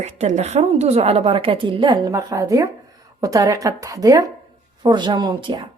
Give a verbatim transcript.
حتى الاخر وندوزو على بركه الله المقادير وطريقه التحضير. فرجه ممتعه.